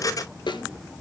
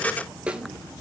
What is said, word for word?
(no speech)